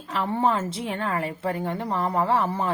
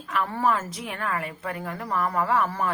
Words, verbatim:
அம்மாஞ்சி என அழைப்பர். இங்க வந்து மாமாவை அம்மா